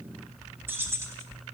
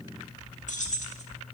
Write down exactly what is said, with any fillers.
(no speech)